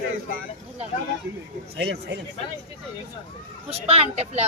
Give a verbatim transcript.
పుష్ప అంటే